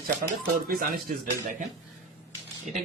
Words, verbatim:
আপনাদের four piece unstitch dress দেখেন, এটা